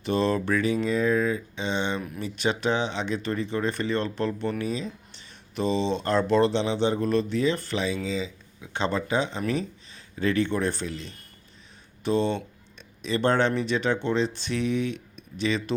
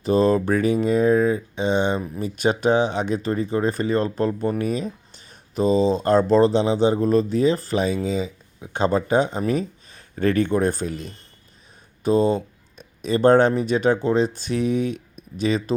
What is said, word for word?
তো ব্রিডিংয়ের মিক্সচারটা আগে তৈরি করে ফেলি অল্প অল্প নিয়ে, তো আর বড় দানাদারগুলো দিয়ে ফ্লাইংয়ে খাবারটা আমি রেডি করে ফেলি। তো এবার আমি যেটা করেছি, যেহেতু